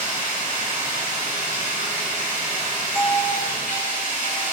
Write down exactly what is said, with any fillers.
(no speech)